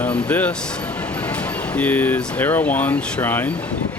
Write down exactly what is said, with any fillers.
Um, this is Erawan Shrine.